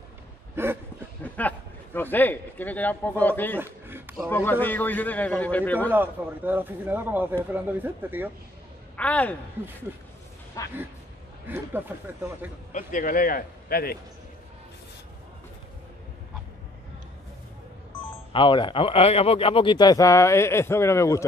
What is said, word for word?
No sé, es que me queda un poco así, un poco así como diciendo que me, me pregunto. Favorito del aficionado, como hace Fernando Vicente, tío. ¡Ah! Está perfecto, Pacheco. Hostia, colega, espérate. Ahora, vamos a quitar esa, eso que no me gusta.